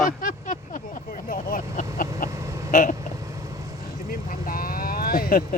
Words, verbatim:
จะมิ่มทำได้